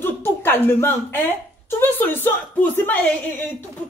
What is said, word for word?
tout, tout calmement, hein. Trouver une solution pour, et, et, et, pour